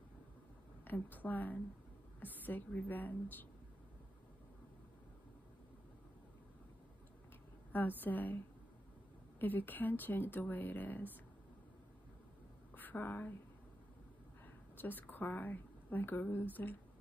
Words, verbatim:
and plan a sick revenge. I would say, if you can't change the way it is, cry. Just cry like a loser.